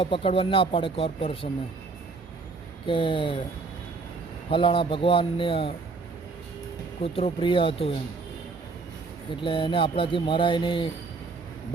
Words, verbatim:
પકડવા ના પાડે કોર્પોરેશને કે ફલાણા ભગવાનને કૂતરું પ્રિય હતું એમ, એટલે એને આપણાથી મરાય નહીં,